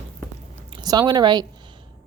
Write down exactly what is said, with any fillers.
So I'm going to write